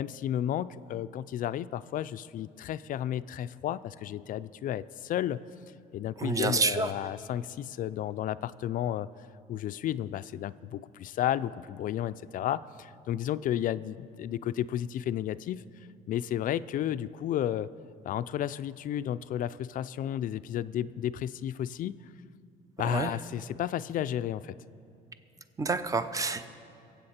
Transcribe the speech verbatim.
Même s'ils me manquent, heu, quand ils arrivent, parfois, je suis très fermé, très froid parce que j'ai été habitué à être seul et d'un coup, ils Bien viennent, heu, sûr. à cinq six dans dans l'appartement, heu, où je suis, donc bah, c'est d'un coup beaucoup plus sale, beaucoup plus bruyant et cetera. Donc disons qu'il y a d des côtés positifs et négatifs, mais c'est vrai que du coup, heu, bah, entre la solitude, entre la frustration, des épisodes dé dépressifs aussi, bah, Ouais. c'est c'est pas facile à gérer, en fait. D'accord.